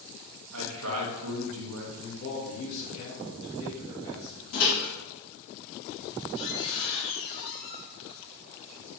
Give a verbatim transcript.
I try to prove to you where it involved the use of capital to pay for their passage.